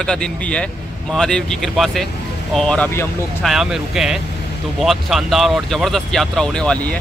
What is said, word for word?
का दिन भी है महादेव की कृपा से, और अभी हम लोग छाया में रुके हैं, तो बहुत शानदार और ज़बरदस्त यात्रा होने वाली है।